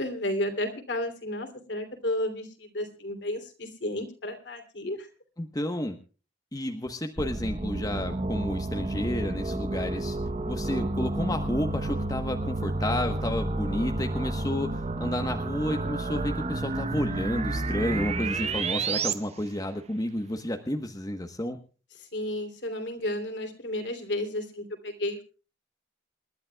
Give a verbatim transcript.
Também, eu até ficava assim: "Nossa, será que eu tô vestida, assim, bem o suficiente pra estar aqui?". Então, e você, por exemplo, já como estrangeira nesses lugares, você colocou uma roupa, achou que estava confortável, estava bonita e começou a andar na rua e começou a ver que o pessoal estava olhando estranho, alguma coisa assim, falou: "Nossa, será que é alguma coisa errada comigo?" E você já teve essa sensação? Sim, se eu não me engano, nas primeiras vezes, assim, que eu peguei